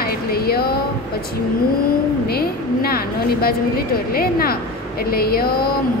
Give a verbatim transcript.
એટલે ય, પછી મુ ને ના, ન ની બાજુ લીટો એટલે ના, એટલે ય મુ